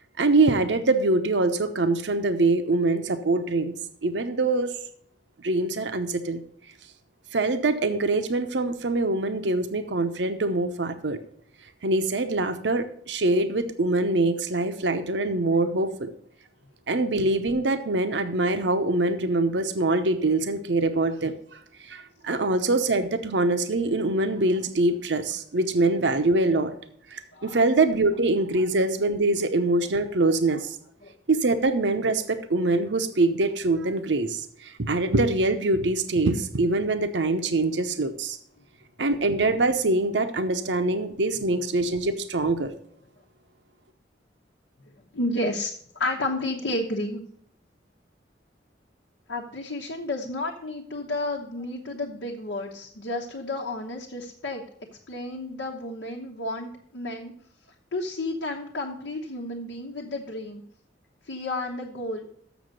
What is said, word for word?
And he added the beauty also comes from the way women support dreams, even those dreams are uncertain. Felt that encouragement from, from a woman gives me confidence to move forward. And he said laughter shared with women makes life lighter and more hopeful. And believing that men admire how women remember small details and care about them. I also said that honestly, in women builds deep trust, which men value a lot. He felt that beauty increases when there is emotional closeness. He said that men respect women who speak their truth and grace, added the real beauty stays even when the time changes looks, and ended by saying that understanding this makes relationships stronger. Yes, I completely agree. Appreciation does not need to the need to the big words, just to the honest respect. Explain the women want men to see them complete human being with the dream, fear and the goal.